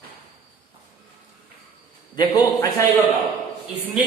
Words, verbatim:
देखो अच्छा ये बताओ, इसमें